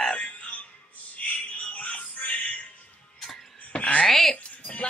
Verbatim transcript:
Alright.